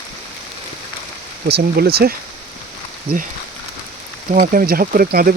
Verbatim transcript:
হোসেন বলেছে যে তোমাকে আমি যা হোক করে কাঁধে